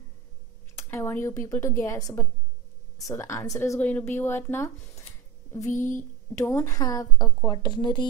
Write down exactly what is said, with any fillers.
I want you people to guess. But so the answer is going to be what now? We don't have a quaternary